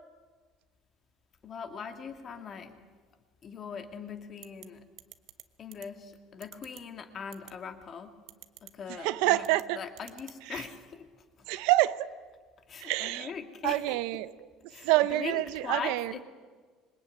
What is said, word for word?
Well, why do you sound like you're in between English, the Queen, and a rapper? Like, a, like are you straight? Are you okay? Okay, so you're gonna do, okay.